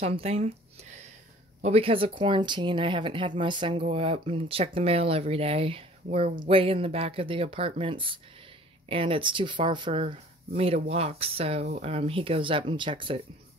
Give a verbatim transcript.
something. Well, because of quarantine, I haven't had my son go up and check the mail every day. We're way in the back of the apartments, and it's too far for me to walk, so um, he goes up and checks it